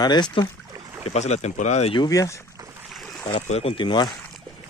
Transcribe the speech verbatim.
esto, que pase la temporada de lluvias para poder continuar